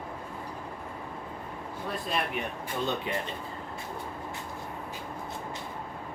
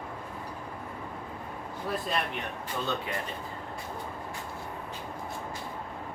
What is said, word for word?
Let's have you a look at it.